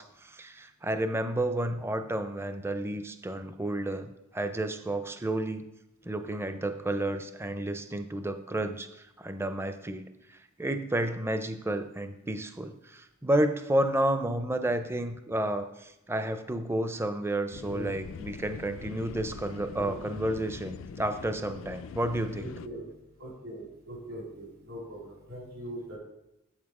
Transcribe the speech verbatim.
I remember one autumn when the leaves turned golden. I just walked slowly, looking at the colors and listening to the crunch under my feet. It felt magical and peaceful. But for now, Mohammed, I think uh, I have to go somewhere, so like we can continue this con uh, conversation after some time. What do you think? Okay, okay, okay, okay. No problem. Thank you.